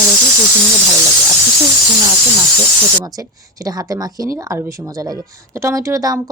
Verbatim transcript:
তরকারি কষে নিলে ভালো লাগে। আর কিছু ভুনা আছে মাছের, ছোটো মাছের, সেটা হাতে মাখিয়ে নিলে আরও বেশি মজা লাগে। তো টমেটোর দাম